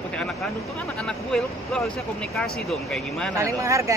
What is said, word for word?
Pakai anak kandung tuh kan anak-anak gue, lo, lo harusnya komunikasi dong kayak gimana. Saling menghargai.